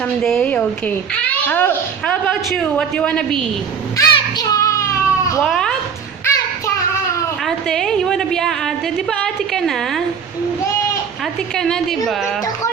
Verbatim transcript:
Someday? Okay. How, how about you? What do you want to be? Ate! What? Ate! Ate? You want to be a ate? Di ba ate ka na? Hindi. Ate ka na, di ba?